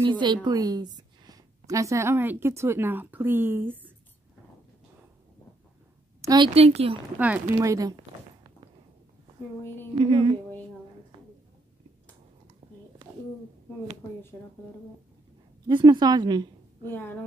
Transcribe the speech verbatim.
You say please. I said, all right, get to it now, please. All right, thank you. All right, I'm waiting. You're waiting? Mm-hmm. You'll be waiting a long time. Right. You want me to pull your shirt up a little bit? Just massage me. Yeah, I don't